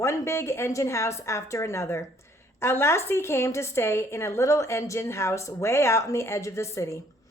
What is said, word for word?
one big engine house after another. At last he came to stay in a little engine house way out on the edge of the city.